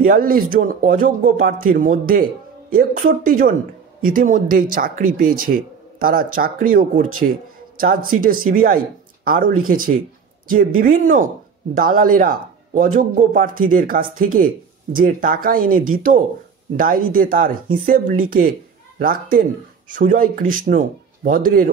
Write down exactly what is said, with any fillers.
বিয়াল্লিশ জন অযোগ্য প্রার্থীর মধ্যে একষট্টি জন ইতিমধ্যেই চাকরি পেয়েছে, তারা চাকরিও করছে। চার্জশিটে সিবিআই আরও লিখেছে যে বিভিন্ন দালালেরা অযোগ্য প্রার্থীদের কাছ থেকে যে টাকা এনে দিত, ডায়েরিতে তার হিসেব লিখে রাখতেন সুজয় কৃষ্ণ ভদ্রের